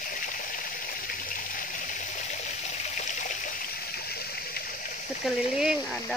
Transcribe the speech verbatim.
Sekeliling ada